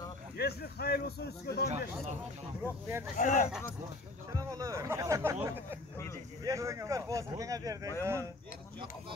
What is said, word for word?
Gençlik hayırlı olsun üstüne doğru geçsin. Yok verdi. Selam olur. Yeşil çıkar boğazı bana verdi.